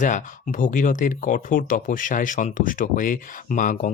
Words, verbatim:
যা ভগীরথের কঠোর তপস্যায় সন্তুষ্ট হয়ে মা গঙ্গা